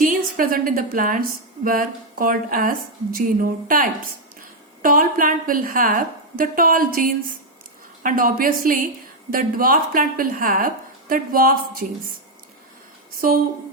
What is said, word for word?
genes present in the plants were called as genotypes. Tall plant will have the tall genes, and obviously the dwarf plant will have the dwarf genes. So